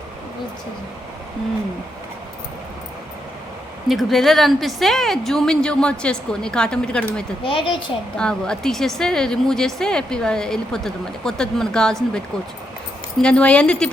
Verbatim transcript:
నీకు బ్లర్ అనిపిస్తే Zoom in Zoom out చేసుకో, నీకు ఆటోమేటిక్గా అర్థమవుతుంది. అది తీసేస్తే రిమూవ్ చేస్తే వెళ్ళిపోతుంది. మళ్ళీ కొత్తది మనకు కావాల్సింది పెట్టుకోవచ్చు. ఇంకా నువ్వు అయ్యింది